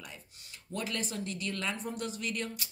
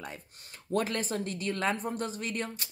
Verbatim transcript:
life. What lesson did you learn from this video?